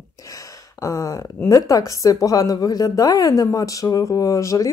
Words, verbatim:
Не так все погано виглядає, нема чого жаліти.